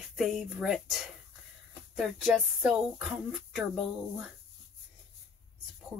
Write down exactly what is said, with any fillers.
favorite. They're just so comfortable. Support